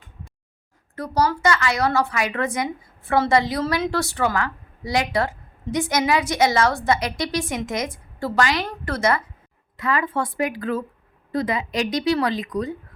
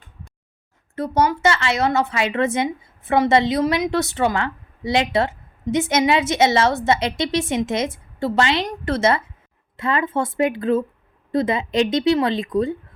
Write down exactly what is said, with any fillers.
To pump the ion of hydrogen from the lumen to stroma later, this energy allows the A T P synthase to bind to the third phosphate group to the A D P molecule,